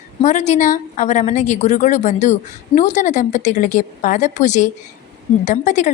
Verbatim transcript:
ಮರುದಿನ ಅವರ ಮನೆಗೆ ಗುರುಗಳು ಬಂದು ನೂತನ ದಂಪತಿಗಳಿಗೆ ಪಾದಪೂಜೆ ದಂಪತಿಗಳ